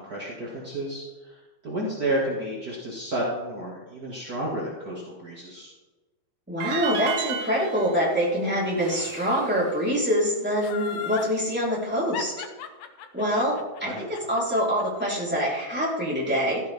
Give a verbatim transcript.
pressure differences, the winds there can be just as sudden or even stronger than coastal breezes. Wow, that's incredible that they can have even stronger breezes than what we see on the coast. Well, I Right. think that's also all the questions that I have for you today.